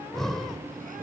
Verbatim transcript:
(no speech)